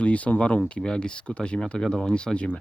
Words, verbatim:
Czyli są warunki, bo jak jest skuta ziemia, to wiadomo, nie sadzimy.